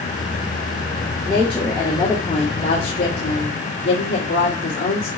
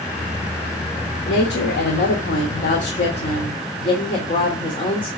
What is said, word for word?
Nature, at another point, would outstrip him, yet he had broadened his own